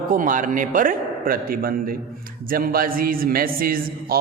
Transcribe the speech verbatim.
को मारने पर प्रतिबंध। जंबाजीज मैसेज